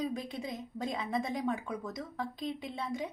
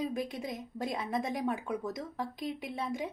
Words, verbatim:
ಬೇಕಿದ್ರೆ ಬರೀ ಅನ್ನದಲ್ಲೇ ಮಾಡ್ಕೊಳ್ಬೋದು. ಅಕ್ಕಿ ಹಿಟ್ಟಿಲ್ಲ ಅಂದ್ರೆ